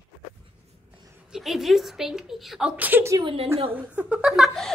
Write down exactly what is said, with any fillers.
If you spank me, I'll kick you in the nose.